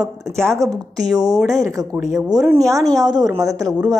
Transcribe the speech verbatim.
தியாக புக்தியோடு இருக்கக்கூடிய ஒரு ஞானியாவது ஒரு மதத்தில் உருவா